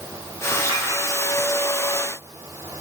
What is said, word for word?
(no speech)